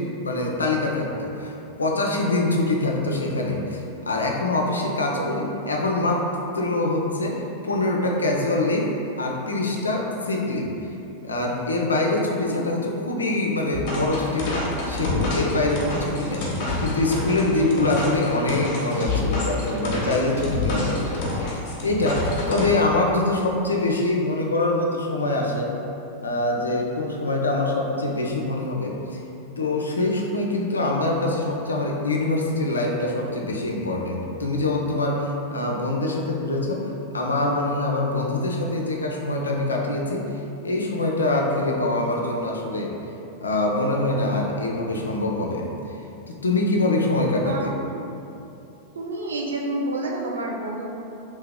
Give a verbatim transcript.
মানে তালিকা থাকতো, পঁচাশি দিন ছুটি থাকতো সেখানে। আর এখন অফিসে কাজ করি, এখন মাত্র হচ্ছে পনেরোটা ক্যাজুয়াল লিভ আর তিরিশটা সিক লিভ। আর এর বাইরে ছুটি সেটা হচ্ছে খুবই মানে বড় ছুটি, এর বাইরে কিন্তু স্কুলের দিকগুলো আসলে অনেক এইটা। তবে আমার কাছে সবচেয়ে বেশি মনে করার মতো সময় আসে যে কোন সময়টা আমার সবচেয়ে বেশি মনে হবে, তো সেই সময় কিন্তু আমার কাছে সবচেয়ে আমার ইউনিভার্সিটির লাইফটা সবচেয়ে বেশি ইম্পর্টেন্ট। তুমি যেমন তোমার বন্ধুদের সাথে ঘুরেছো, আমার মনে হয় আমার বন্ধুদের সাথে যে সময়টা আমি কাটিয়েছি এই সময়টা ফিরে পাওয়া আমার জন্য আসলে মনে হয় না আর এইভাবে সম্ভব হবে। তো তুমি কিভাবে সময় কাটাতে?